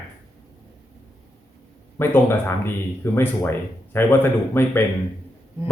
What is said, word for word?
ไม่ตรงกับ ทรี ดี คือไม่สวยใช้วัสดุไม่เป็น